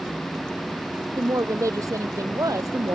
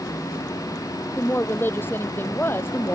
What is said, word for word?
The more religious anything was, the more